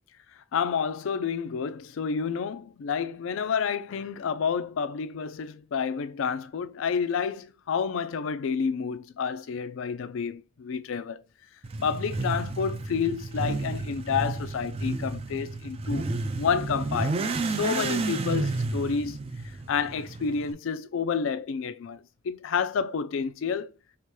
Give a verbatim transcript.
I'm also doing good. So, you know, like whenever I think about public versus private transport, I realize how much our daily moods are shared by the way we travel. Public transport feels like an entire society compressed into one compartment. So many people's stories and experiences overlapping at once. It has the potential